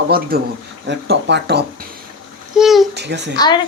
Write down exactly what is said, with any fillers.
আবার দেবো টপা টপ, ঠিক আছে? আর